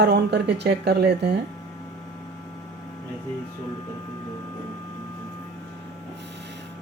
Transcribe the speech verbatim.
On करके check कर लेते हैं। ऐसे ही सोल्ड करके